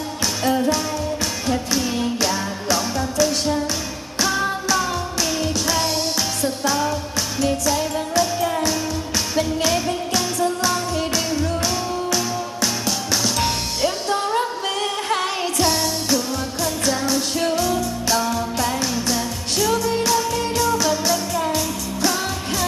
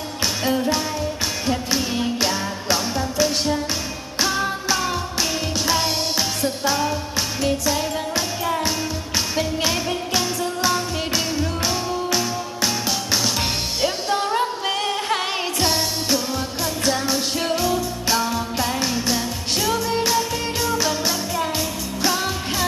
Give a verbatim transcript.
อะไรแค่เพียงอยากลองตามใจฉันขอลองมีใครสต๊อกในใจบ้างละกันเป็นไงเป็นกันจะลองให้ได้รู้เตรียมตัวรับมือให้ทันพวกคนเจ้าชู้ต่อไปจะชู้ไม่ได้ไม่รู้บ้างละกันเพราะเขา